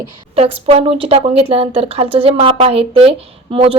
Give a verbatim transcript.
Tux point उंची टाकून घेतल्यानंतर खालचं जे माप आहे ते मोजून